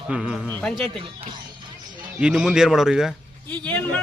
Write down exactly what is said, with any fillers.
ಪಂಚಾಯತಿಗೆ. ಈ ನಿಮ್ಮ ಮುಂದೆ ಏನು ಮಾಡೋರು ಈಗ? ಈಗ ಏನು